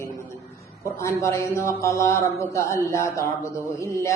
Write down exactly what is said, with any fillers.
ഖുർആൻ പറയുന്നു ഖളാ റബ്ബുക അല്ലാ തഅബുദു ഇല്ലാ